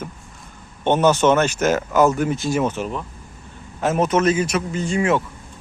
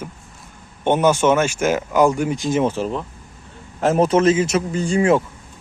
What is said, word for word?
Ondan sonra işte aldığım ikinci motor bu. Yani motorla ilgili çok bilgim yok.